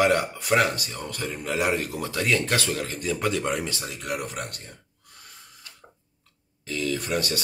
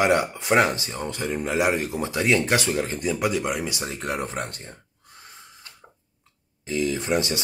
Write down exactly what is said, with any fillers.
para Francia. Vamos a ver en un alargue cómo estaría. En caso de que Argentina empate, para mí me sale claro Francia. Eh, Francia